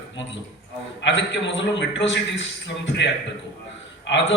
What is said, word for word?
ಮೊದಲು. ಅದಕ್ಕೆ ಮೊದಲು ಮೆಟ್ರೋ ಸಿಟೀಸ್ ಸ್ಲಮ್ ಫ್ರೀ ಆಗಬೇಕು. ಅದು